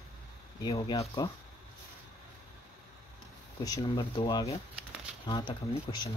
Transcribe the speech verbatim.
ये हो गया आपका क्वेश्चन नंबर दो आ गया। यहाँ तक हमने क्वेश्चन